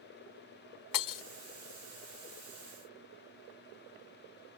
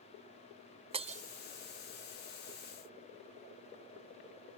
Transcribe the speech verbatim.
(no speech)